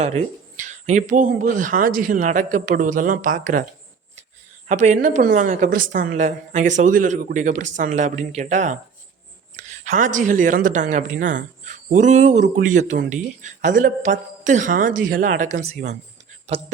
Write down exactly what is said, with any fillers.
அங்கே போகும்போது ஹாஜிகள் அடக்கப்படுவதெல்லாம் பார்க்குறாரு. அப்போ என்ன பண்ணுவாங்க கபிரிஸ்தானில், அங்கே சவுதியில் இருக்கக்கூடிய கபிரிஸ்தானில் அப்படின்னு கேட்டால், ஹாஜிகள் இறந்துட்டாங்க அப்படின்னா ஒரு ஒரு குழியை தோண்டி அதில் பத்து ஹாஜிகளை அடக்கம் செய்வாங்க. பத்து